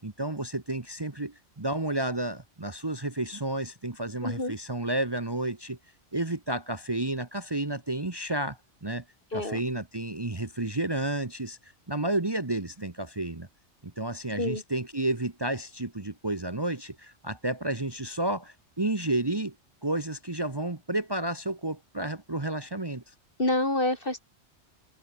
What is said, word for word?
Então você tem que sempre dar uma olhada nas suas refeições, você tem que fazer uma Uhum. refeição leve à noite, evitar cafeína. Cafeína tem em chá, né, É. cafeína tem em refrigerantes, na maioria deles tem cafeína. Então, assim, a Sim. gente tem que evitar esse tipo de coisa à noite, até pra gente só ingerir coisas que já vão preparar seu corpo pra para o relaxamento. Não, é, faz